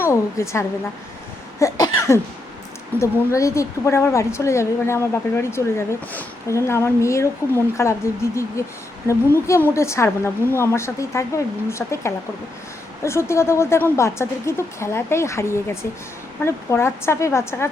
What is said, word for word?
ওকে ছাড়বে না। তো বোনরা যেহেতু একটু পরে আবার বাড়ি চলে যাবে, মানে আমার বাপের বাড়ি চলে যাবে, ওই জন্য আমার মেয়েরও খুব মন খারাপ যে দিদিকে মানে বুনুকে মোটে ছাড়বে না, বুনু আমার সাথেই থাকবে, আমি বুনুর সাথে খেলা করবো। তো সত্যি কথা বলতে এখন বাচ্চাদেরকেই তো খেলাটাই হারিয়ে গেছে, মানে পড়ার চাপে বাচ্চা